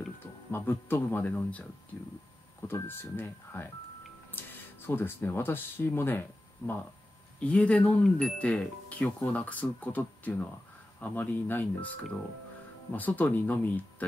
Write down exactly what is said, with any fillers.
ると、まあ、ぶっ飛ぶまで飲んじゃうっていうことですよね。はい、そうですね。私もね、まあ家で飲んでて記憶をなくすことっていうのはあまりないんですけど、まあ、外に飲み行った